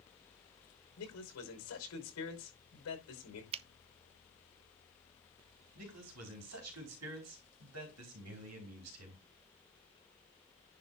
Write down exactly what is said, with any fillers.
Nicholas was in such good spirits that this mere Nicholas was in such good spirits that this merely amused him.